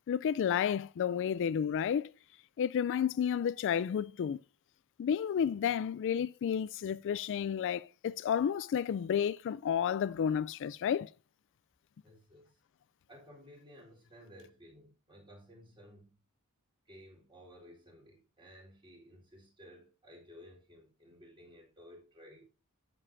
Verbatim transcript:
look at life the way they do, right? It reminds me of the childhood too. Being with them really feels refreshing, like it's almost like a break from all the grown up stress, right? Yes, yes. I completely understand that feeling. My cousin's son came over recently and he insisted I join him in building a toy train.